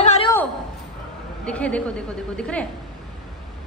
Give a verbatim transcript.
खा रहे हो? दिखे, देखो देखो देखो, दिख रहे हैं?